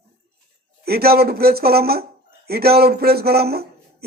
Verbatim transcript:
ఈ టాబ్లెట్ ప్రేసుకోవాలమ్మా, ఈ టాబ్లెట్ ప్రేసుకోవాలమ్మా.